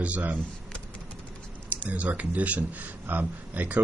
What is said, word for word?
There's, um, there's our condition. Um, a